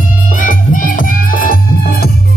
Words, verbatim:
(no speech)